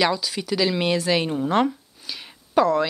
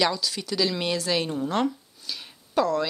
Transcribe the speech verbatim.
outfit del mese in uno. Poi